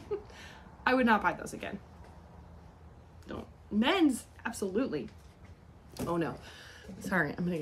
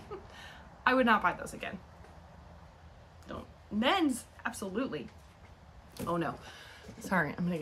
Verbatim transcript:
I would not buy those again. Don't. Men's, absolutely. Oh no. Sorry, I'm gonna